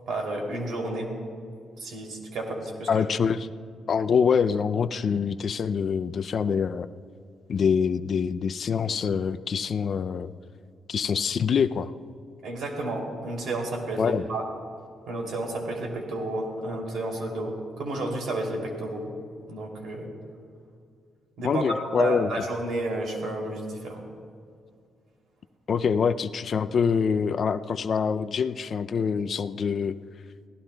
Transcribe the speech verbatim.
par euh, une journée, si, si tu captes un petit peu ce que Ah, je veux tu dire. veux- En gros, ouais, en gros, tu essaies de, de faire des, euh, des, des, des séances euh, qui sont, euh, qui sont ciblées, quoi. Exactement. Une séance, ça peut être les Ouais, bras. Une autre séance, ça peut être les pectoraux. Une autre séance, le dos. Comme aujourd'hui, ça va être les pectoraux. Donc, euh, ok, dépendamment de la, de la ouais, journée, euh, je fais un régime différent. ok, ouais, tu, tu fais un peu, ah, quand tu vas au gym, tu fais un peu une sorte de